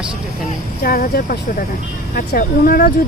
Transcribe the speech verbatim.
চার হাজার পাঁচশো টাকা। আচ্ছা, ওনারা যদি